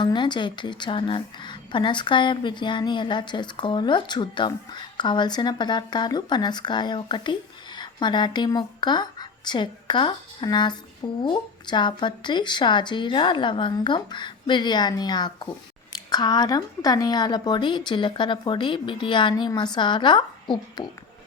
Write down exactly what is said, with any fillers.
Ganga జైత్రి channel. పనసకాయ బిర్యానీ ఎలా చేసుకోవాలో చూద్దాం. కావలసిన పదార్థాలు: పనసకాయ ఒకటి, మరాఠీ మొగ్గ, చెక్క, అనాస పువ్వు, జాపత్రి, షాజీరా, లవంగం, బిర్యానీ ఆకు. కారం, ధనియాల పొడి, జీలకర్ర పొడి, బిర్యానీ మసాలా, ఉప్పు.